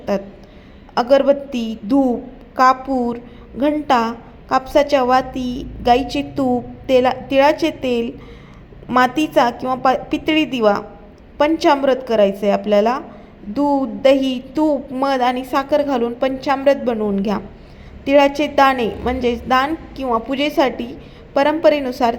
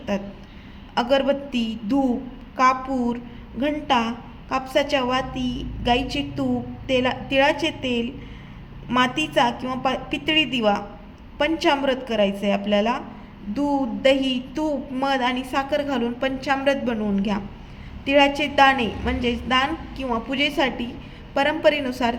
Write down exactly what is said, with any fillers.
अगरबत्ती, धूप, कापूर, घंटा, कापसाच्या वाती, गाईचे तूप, तेला तिळाचे तेल, मातीचा किंवा प पितळी दिवा, पंचामृत करायचं आहे आपल्याला. दूध, दही, तूप, मध आणि साखर घालून पंचामृत बनवून घ्या. तिळाचे दाणे म्हणजे दान किंवा पूजेसाठी परंपरेनुसार